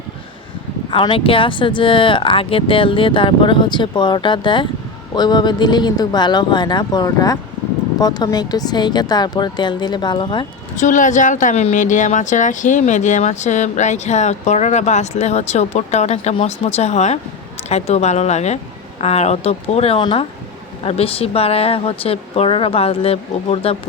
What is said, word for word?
অনেকে আছে যে আগে তেল দিয়ে তারপরে হচ্ছে পরোটা দেয়, ওইভাবে দিলে কিন্তু ভালো হয় না পরোটা। প্রথমে একটু ছেঁকে তারপরে তেল দিলে ভালো হয়। চুলার জালটা আমি মিডিয়াম আঁচে রাখি। মিডিয়াম আঁচে রাখা পরোটাটা ভাজলে হচ্ছে উপরটা অনেকটা মচমচা হয়, খাইতেও ভালো লাগে, আর অত পোড়েও না। আর বেশি বাড়ায় হচ্ছে পরোটা ভাজলে উপরটা